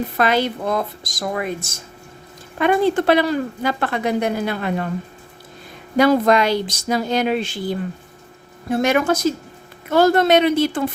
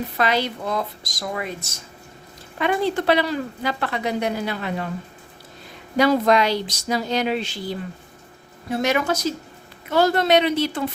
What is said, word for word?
Five of Swords. Parang dito palang napakaganda na ng ano, ng vibes, ng energy. Meron kasi, although meron ditong